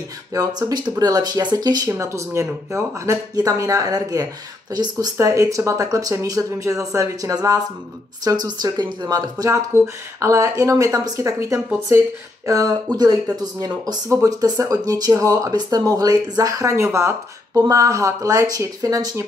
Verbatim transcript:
Jo, co když to bude lepší? Já se těším na tu změnu, jo, a hned je tam jiná energie. Takže zkuste i třeba takhle přemýšlet, vím, že zase většina z vás, střelců, střelkyní, to máte v pořádku, ale jenom je tam prostě takový ten pocit, uh, udělejte tu změnu, osvoboďte se od něčeho, abyste mohli zachraňovat, pomáhat, léčit, finančně